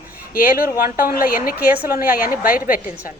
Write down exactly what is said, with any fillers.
Eluru one టౌన్లో ఎన్ని కేసులు ఉన్నాయో అవన్నీ బయట పెట్టించండి.